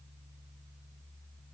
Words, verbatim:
(no speech)